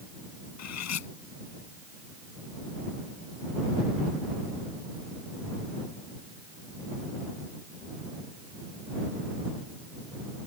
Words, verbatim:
(no speech)